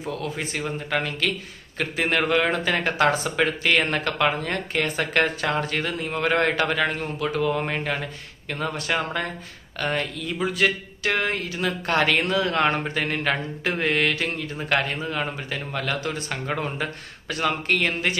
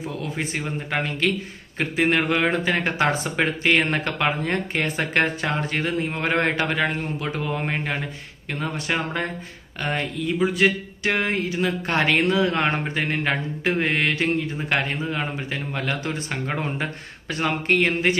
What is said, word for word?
ഓഫീസിൽ വന്നിട്ടാണെങ്കിൽ കൃത്യനിർവഹണത്തിനൊക്കെ തടസ്സപ്പെടുത്തി എന്നൊക്കെ പറഞ്ഞ് കേസൊക്കെ ചാർജ് ചെയ്ത് നിയമപരമായിട്ട് അവരാണെങ്കിൽ മുമ്പോട്ട് പോകാൻ വേണ്ടിയാണ് ഇരിക്കുന്നത്. പക്ഷെ നമ്മുടെ ഈ ബുൾജെറ്റ് ഇരുന്ന് കരയുന്നത് കാണുമ്പോഴത്തേനും രണ്ടുപേരും ഇരുന്ന് കരയുന്നത് കാണുമ്പോഴത്തേനും വല്ലാത്തൊരു സങ്കടമുണ്ട്. പക്ഷെ നമുക്ക് എന്ത്